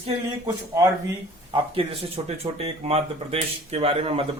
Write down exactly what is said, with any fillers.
इसके लिए कुछ और भी आपके जैसे छोटे छोटे एक मध्य प्रदेश के बारे में, मध्य